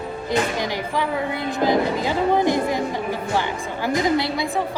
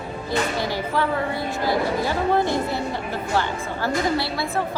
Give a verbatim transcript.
is in a flower arrangement, and the other one is in the flag. So I'm gonna make myself